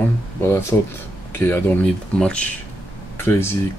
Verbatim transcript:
but I thought, okay, I don't need much crazy